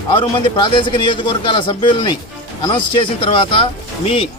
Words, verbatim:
ఆరు మంది ప్రాదేశిక నియోజకవర్గాల సభ్యుల్ని అనౌన్స్ చేసిన తర్వాత మీ